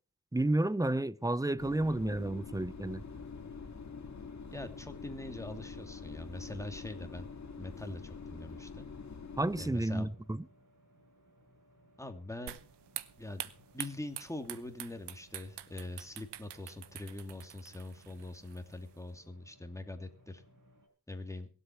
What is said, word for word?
Bilmiyorum da hani fazla yakalayamadım yani ben bu söylediklerini. Ya çok dinleyince alışıyorsun ya. Mesela şey de ben metal de çok dinliyorum işte. E, Hangisini mesela dinliyorsun? abi ben ya bildiğin çoğu grubu dinlerim işte. E, Slipknot olsun, Trivium olsun, Sevenfold olsun, Metallica olsun, işte Megadeth'tir. Ne bileyim